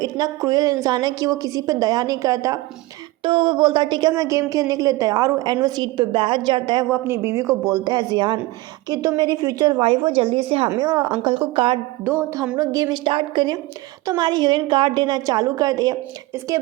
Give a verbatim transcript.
इतना क्रूएल इंसान है कि वो किसी पे दया नहीं करता। तो वो बोलता ठीक है मैं गेम खेलने के लिए तैयार हूँ, एंड वो सीट पे बैठ जाता है। वो अपनी बीवी को बोलता है जियान कि तुम मेरी फ्यूचर वाइफ हो, जल्दी से हमें और अंकल को कार्ड दो तो हम लोग गेम स्टार्ट करें। तो हमारी हीरोइन कार्ड देना चालू कर दिया। इसके